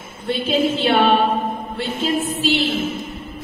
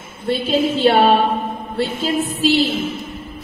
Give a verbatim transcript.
We can hear, we can see.